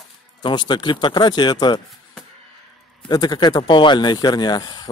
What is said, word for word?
Потому что клиптократия это, это какая-то повальная херня.